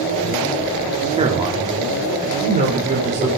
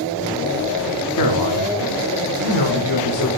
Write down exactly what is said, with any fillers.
Very much. You know,